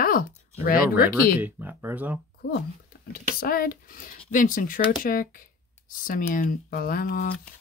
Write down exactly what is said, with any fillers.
Oh, red, red rookie. rookie. Matt Barzal. Cool. Put that one to the side. Vincent Trocheck. Semyon Varlamov.